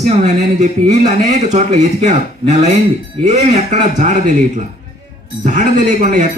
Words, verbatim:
అని చెప్పి వీళ్ళు అనేక చోట్ల ఎతికారు, నెల అయింది, ఏమి ఎక్కడా జాడ తెలియట్లా. జాడ తెలియకుండా